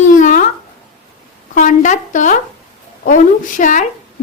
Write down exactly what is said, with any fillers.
conduct অনুসার